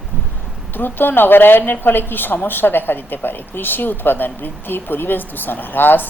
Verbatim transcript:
দ্রুত নগরায়নের ফলে কি সমস্যা দেখা দিতে পারে? কৃষি উৎপাদন বৃদ্ধি, পরিবেশ দূষণ হ্রাস,